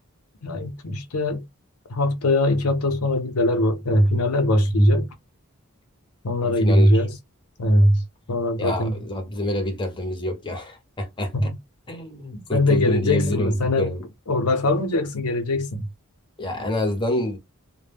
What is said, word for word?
Yani işte haftaya iki hafta sonra vizeler, e, finaller başlayacak. Onlara Finaller. gireceğiz. Evet. Sonra Ya zaten zaten bizim öyle bir derdimiz yok ya. sen de Kurtuldum geleceksin mi? diyebilirim Sen bu hep dönem. orada kalmayacaksın, geleceksin. Ya en azından